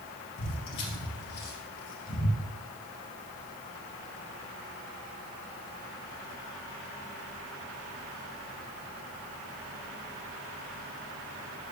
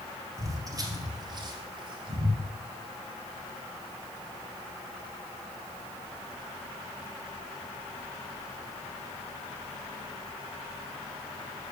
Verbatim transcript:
(no speech)